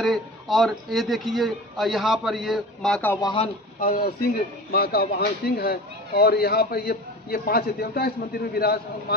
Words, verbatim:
और ये देखिए यहाँ पर ये माँ का वाहन सिंह, माँ का वाहन सिंह है। और यहाँ पर ये ये पांच देवता इस मंदिर में विराज